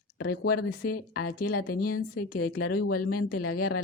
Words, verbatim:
Recuérdese a aquel ateniense que declaró igualmente la guerra